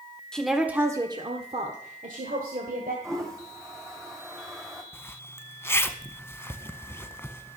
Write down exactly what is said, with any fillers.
She never tells you it's your own fault, and she hopes you'll be a better.